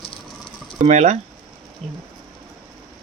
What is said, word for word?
மேலே